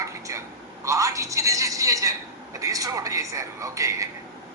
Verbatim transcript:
ఇచ్చారు, ప్లాట్ ఇచ్చి రిజిస్టర్ చేశారు, రిజిస్టర్ కూడా చేశారు. ఓకే,